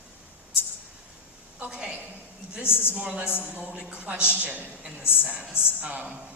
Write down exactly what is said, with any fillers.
Okay, this is more or less a loaded question in the sense. Um,